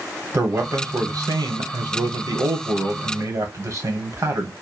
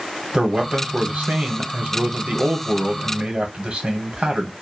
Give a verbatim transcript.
Their weapons were the same as those of the Old World and made after the same pattern.